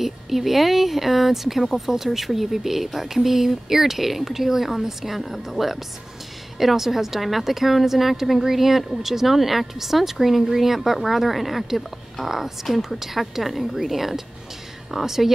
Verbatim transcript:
U V A and some chemical filters for U V B, but can be irritating, particularly on the skin of the lips. It also has dimethicone as an active ingredient, which is not an active sunscreen ingredient, but rather an active uh, skin protectant ingredient. Uh, so yeah.